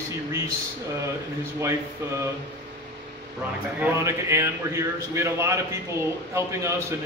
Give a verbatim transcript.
Reese uh, and his wife uh, Veronica, Veronica Ann were here. So we had a lot of people helping us and